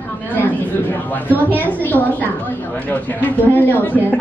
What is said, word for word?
这样子，昨天是多少？昨天六千。昨天六千。